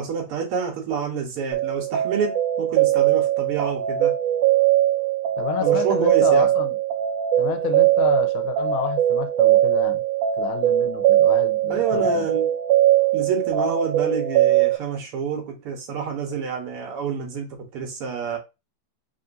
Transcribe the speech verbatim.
الحصانة بتاعتها هتطلع عاملة ازاي، لو استحملت ممكن نستخدمها في الطبيعة وكده. طب انا سمعت فمشروع ان انت كويس يعني. اصلا سمعت ان انت شغال مع واحد في مكتب وكده، يعني تتعلم منه كده واحد ايوه خبرة. انا نزلت معاه هو بقالي يجي خمس شهور. كنت الصراحة نازل يعني، أول ما نزلت كنت لسه